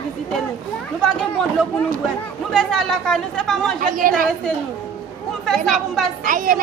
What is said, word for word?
Visiter nous. Nous pas de bon de l'eau pour nous boire. Nous baissons à la canne, nous c'est pas manger qui intéresse nous. Pour faire ça, pour me passer.